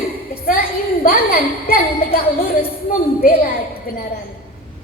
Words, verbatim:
keseimbangan dan tegak lurus membela kebenaran.